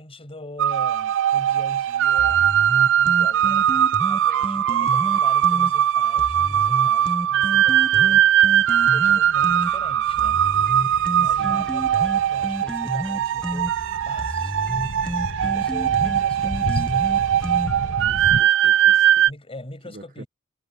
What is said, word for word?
Shadow do dia a dia, visual, então, a biologia, dependendo da área que você faz, o que você faz, você pode ter rotinas muito diferentes, né? Mas na botânica, especificamente no que eu faço, eu sou microscopista. Microscopista. É, microscopista.